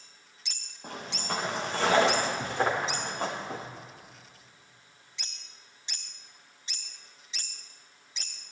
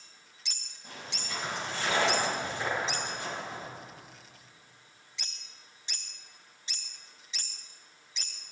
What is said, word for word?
(no speech)